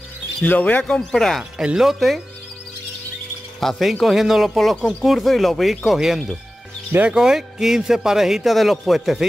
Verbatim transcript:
Lo voy a comprar en lote. Hacéis cogiéndolo por los concursos y lo vais cogiendo. Voy a coger quince parejitas de los puestecitos.